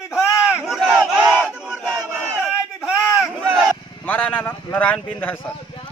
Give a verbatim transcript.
हमारा नाम नारायण बिंद है सर।